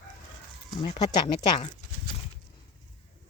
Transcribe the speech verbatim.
แม่พ่อจ๋าแม่จ๋า